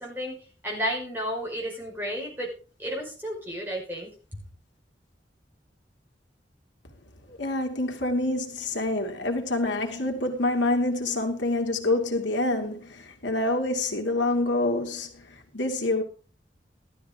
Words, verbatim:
something, and I know it isn't great, but it was still cute, I think. Yeah, I think for me it's the same. Every time I actually put my mind into something, I just go to the end, and I always see the long goals. This year